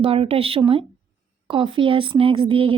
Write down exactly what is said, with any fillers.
বারোটার সময় কফি আর স্ন্যাক্স দিয়ে